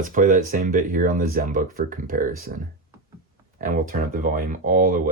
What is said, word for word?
Let's play that same bit here on the Zenbook for comparison. And we'll turn up the volume all the way.